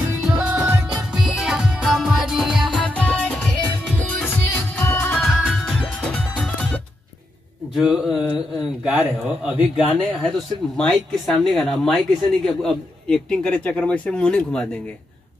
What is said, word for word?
जो गा रहे हो अभी गाने है तो सिर्फ माइक के सामने गाना। माइक ऐसे नहीं कि अब एक्टिंग करे चक्कर में से मुंह नहीं घुमा देंगे।